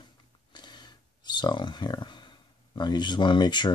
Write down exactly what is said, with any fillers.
So here, now you just want to make sure